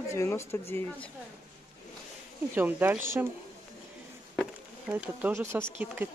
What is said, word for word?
девяносто девять. Идем дальше. Это тоже со скидкой.